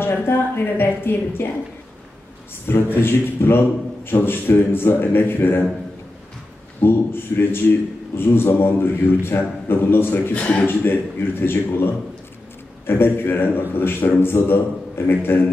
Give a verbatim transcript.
ve belirtdi. Stratejik plan çalıştığınıza emek veren, bu süreci uzun zamandır yürüten ve bundan sonraki süreci de yürütecek olan, emek veren arkadaşlarımıza da emeklerinden